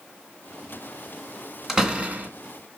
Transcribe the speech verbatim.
(no speech)